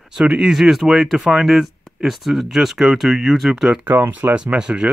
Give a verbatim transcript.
So the easiest way to find it is to just go to youtube dot com slash messages.